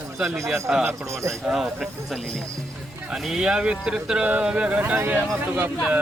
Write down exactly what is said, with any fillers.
चाललेली आता लाकूड वाटायची प्रॅक्टिस चाललेली. आणि या व्यतिरिक्त वेगळा काय व्यायाम असतो का आपल्या